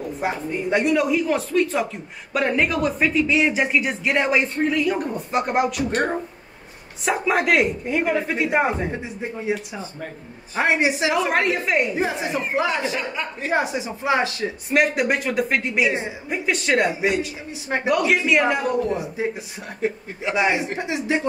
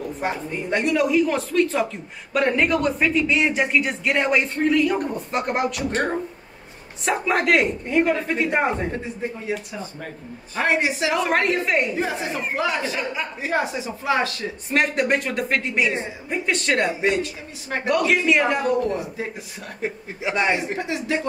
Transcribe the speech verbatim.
Like, you know, he gonna sweet talk you. But a nigga with fifty bands just can just get that way freely. He don't give a fuck about you, girl. Suck my dick. And he go to fifty thousand. Put this dick on your tongue. I ain't even saying. Don't right in your face. You gotta say some fly shit. You gotta say some fly shit. Smack the bitch with the fifty bands. Yeah. Pick this shit up, bitch. Let me smack that. Go get me another whore. Like, put this dick